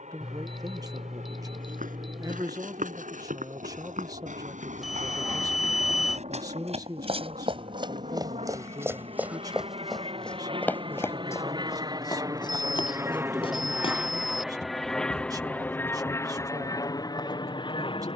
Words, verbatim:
expecting great things from literature, and resolving that the child shall be subjected to further discipline as soon as he is transferred from going to hear and teaching class, which will be various essays, poetry, and music interest, each of which is strung out and composed